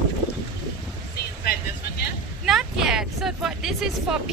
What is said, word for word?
See inside this one yet? Not yet. So what, this is for